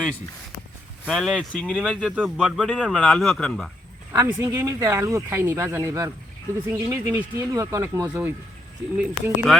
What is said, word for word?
হয়েছি তাহলে চিংড়ি মাছ দিয়ে তো বটবটি রান্না আলু হক রান্না আমি চিংড়ি মাছ দিয়ে আলু খাইনি বাজান এবার কিন্তু চিংড়ি মাছ দিয়ে মিষ্টি আলু হক অনেক মজা হইবে চিংড়ি